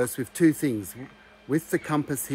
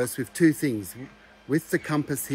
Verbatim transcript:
with two things. With the compass here,